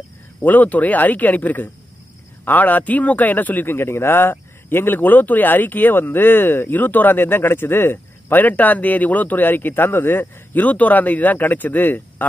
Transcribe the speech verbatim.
உளவுத்துறை அறிக்கை அனுப்பியிருக்கு. ஆனா திமுக என்ன சொல்லியிருக்குன்னு கேட்டீங்கன்னா, எங்களுக்கு உளவுத்துறை அறிக்கையே வந்து இருபத்தோராம் தேதி தான் கிடைச்சது, பதினெட்டாம் தேதி உளவுத்துறை அறிக்கை தந்தது, இருபத்தோராம் தேதி தான் கிடைச்சது.